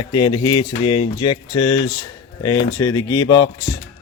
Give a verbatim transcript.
Back down to here to the injectors and to the gearbox.